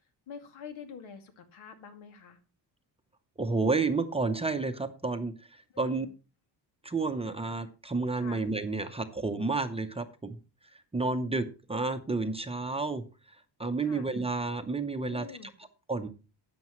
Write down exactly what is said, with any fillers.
ไม่ค่อยได้ดูแลสุขภาพบ้างไหมคะ? โอ้โฮ เมื่อก่อนใช่เลยครับ ตอน ตอนช่วง อ่า ทำงาคน่ใหะ ม่ ๆ เนี่ยหักโหมมากเลยครับผม นอนดึก อา ตื่นเช้า อ่า ไม่ค่มีเวะ ลา ไม่มีเวลาที่จะอืม พักผ่อน